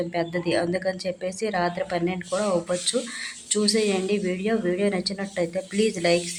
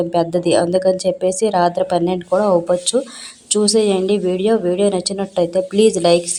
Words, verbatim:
పెద్దది, అందుకని చెప్పేసి రాత్రి పన్నెండు కూడా అవ్వచ్చు. చూసేయండి వీడియో వీడియో నచ్చినట్టయితే ప్లీజ్ లైక్